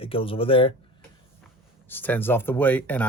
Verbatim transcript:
It goes over there. This turns off the way, and I